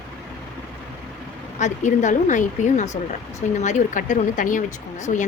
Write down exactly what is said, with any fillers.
அது இருந்தாலும் நான் இப்பயும் நான் சொல்கிறேன். ஸோ இந்த மாதிரி ஒரு கட்டர் ஒன்று தனியாக வச்சுக்கோங்க. ஸோ